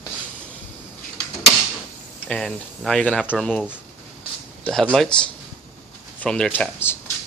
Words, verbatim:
And now you're going to have to remove the headlights from their tabs.